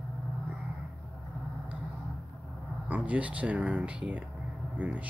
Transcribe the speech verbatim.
I'll just turn around here in the